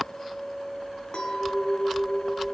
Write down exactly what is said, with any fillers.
(no speech)